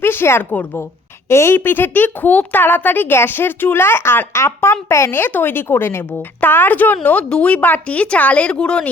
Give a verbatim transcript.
Recipe share করব। এই পিঠেটি খুব তাড়াতাড়ি গ্যাসের চুলায় আর আপ্পাম প্যানে তৈরি করে নেব। তার জন্য দুই বাটি চালের গুঁড়ো